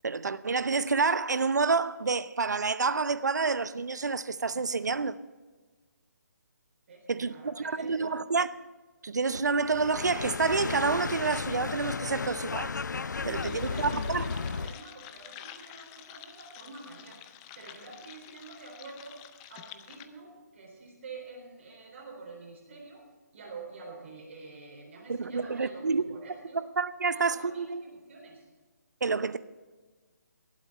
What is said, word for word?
pero también la tienes que dar en un modo de, para la edad adecuada de los niños en los que estás enseñando. Que tú tienes una metodología, tú tienes una metodología que está bien, cada uno tiene la suya, no tenemos que ser todos iguales, pero te tienes que adaptar. Que lo que te